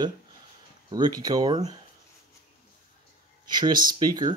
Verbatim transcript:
Rookie card. Tris Speaker.